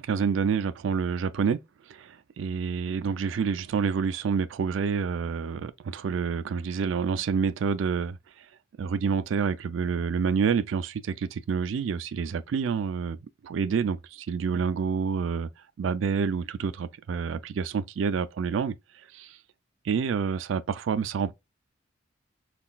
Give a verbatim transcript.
Quinzaine d'années, j'apprends le japonais et donc j'ai vu les justement l'évolution de mes progrès, heu, entre le comme je disais, l'an l'ancienne méthode, heu, rudimentaire avec le le le manuel et puis ensuite avec les technologies. Il y a aussi les applis, hein, heu, pour aider donc style Duolingo, heu, Babel ou toute autre app heu, application qui aide à apprendre les langues et heu, ça a parfois mais ça rend